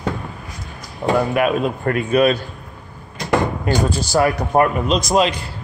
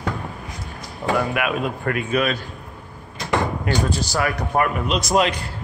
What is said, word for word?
Other than that, we look pretty good. Here's what your side compartment looks like.